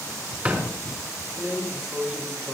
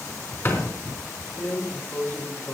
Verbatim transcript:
(no speech)